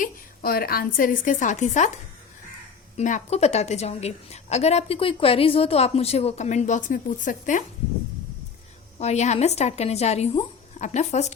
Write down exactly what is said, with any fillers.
और आंसर इसके साथ ही साथ मैं आपको बताते जाऊंगी। अगर आपकी कोई क्वेरीज हो तो आप मुझे वो कमेंट बॉक्स में पूछ सकते हैं। और यहाँ मैं स्टार्ट करने जा रही हूँ अपना फर्स्ट